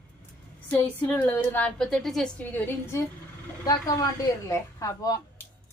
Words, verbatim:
സൈസിലുള്ള ഒരു നാല്പത്തെട്ട് ചെസ്റ്റ് വീതി ഒരു ഇഞ്ച് ഇതാക്കാൻ വേണ്ടി വരില്ലേ. അപ്പോൾ